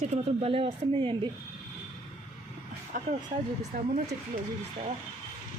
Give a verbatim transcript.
చెట్లు మాత్రం భలే వస్తున్నాయండి. అక్కడ ఒకసారి చూపిస్తా, మునగ చెట్లు చూపిస్తావా?